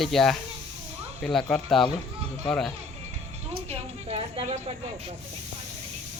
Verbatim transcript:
ગયા પેલા કરતા આવું કરે